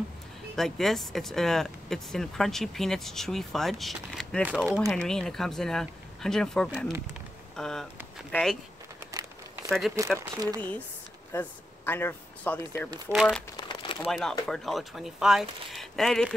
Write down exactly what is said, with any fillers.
like this. It's a, it's in crunchy peanuts chewy fudge, and it's O. Henry, and it comes in a one hundred four gram uh, bag. So I did pick up two of these because I never saw these there before, and why not for a dollar twenty-five. Then I did pick